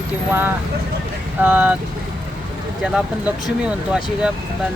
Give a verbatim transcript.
किंवा ज्याला आपण लक्ष्मी म्हणतो अशी